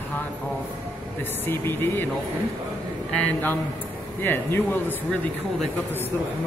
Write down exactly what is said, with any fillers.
part of the C B D in Auckland, and um, yeah, New World is really cool. They've got this little